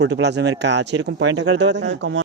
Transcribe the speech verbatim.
প্রোটোপ্লাজমের কাজ এরকম পয়েন্ট আকারে দেওয়া থাকে কমন